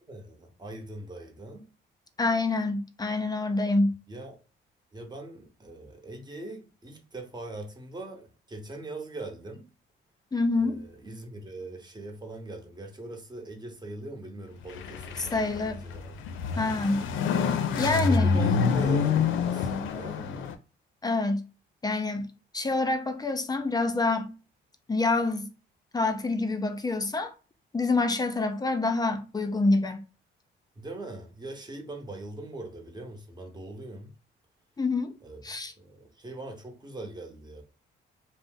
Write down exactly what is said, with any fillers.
Ee, Aydın'daydın. Aynen, aynen oradayım. Ya ya ben e, Ege'ye ilk defa hayatımda geçen yaz geldim. Hı Ee, hı. İzmir'e şeye falan geldim. Gerçi orası Ege sayılıyor mu bilmiyorum. Balıkesir falan var Sayılır. o civar. Ha. Yani Bayılıyorum aslında. evet. Yani şey olarak bakıyorsan biraz daha yaz tatil gibi bakıyorsan bizim aşağı taraflar daha uygun gibi. Değil mi? Ya şeyi ben bayıldım bu arada biliyor musun? Ben doğuluyum. Hı hı. Ee, şey bana çok güzel geldi ya.